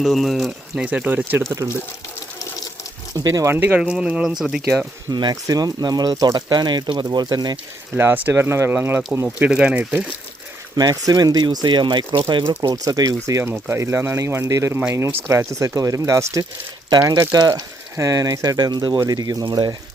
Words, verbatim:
ഒന്ന് നൈസായിട്ട് ഉരച്ചെടുത്തിട്ടുണ്ട്. പിന്നെ വണ്ടി കഴുകുമ്പോൾ നിങ്ങളൊന്ന് ശ്രദ്ധിക്കുക, മാക്സിമം നമ്മൾ തുടക്കാനായിട്ടും അതുപോലെ തന്നെ ലാസ്റ്റ് വരുന്ന വെള്ളങ്ങളൊക്കെ ഒന്ന് ഒപ്പിയെടുക്കാനായിട്ട് മാക്സിമം എന്ത് യൂസ് ചെയ്യുക, മൈക്രോ ഫൈബർ ക്ലോത്ത്സൊക്കെ യൂസ് ചെയ്യാൻ നോക്കുക. ഇല്ലാന്നാണെങ്കിൽ വണ്ടിയിലൊരു മൈന്യൂട്ട് സ്ക്രാച്ചസ് ഒക്കെ വരും. ലാസ്റ്റ് ടാങ്കൊക്കെ നൈസായിട്ട് എന്ത് പോലെ ഇരിക്കും, നമ്മുടെ